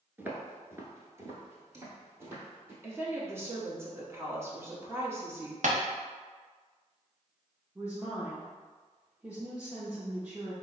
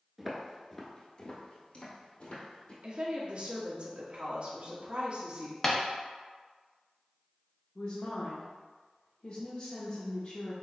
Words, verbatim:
If any of the servants at the palace were surprised to see Guzman, his new sense of maturity